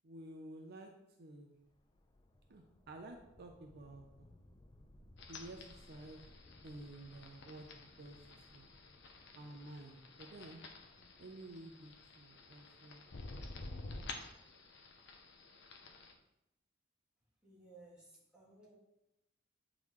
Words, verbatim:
we would like to, I like to talk about the exercise in uh, what does to our mind. But then, let me leave it to also. Yes, I mean,